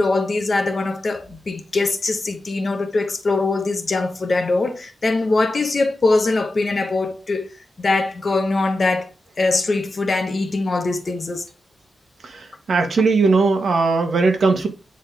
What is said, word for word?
all these are the one of the biggest city in order to explore all this junk food and all, then what is your personal opinion about uh, that going on that uh, street food and eating all these things is? Actually, you know, uh, when it comes to